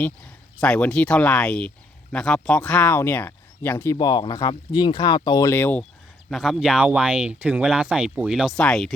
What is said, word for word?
ใส่วันที่เท่าไหร่นะครับเพราะข้าวเนี่ยอย่างที่บอกนะครับยิ่งข้าวโตเร็วนะครับยาวไวถึงเวลาใส่ปุ๋ยเราใส่